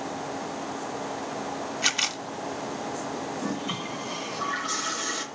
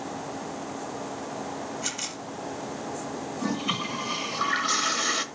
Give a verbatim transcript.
(no speech)